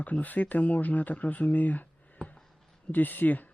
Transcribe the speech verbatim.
Так, носити можна, я так розумію, ді сі